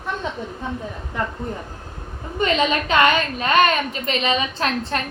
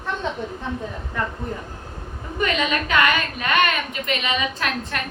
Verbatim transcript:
थांब ना परी, थांब जरा दाखवूया. बैलाला टाळ आणलाय आमच्या बैलाला छान छान